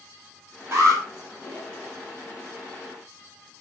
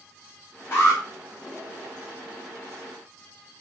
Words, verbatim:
(no speech)